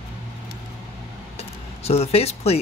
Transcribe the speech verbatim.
So the faceplate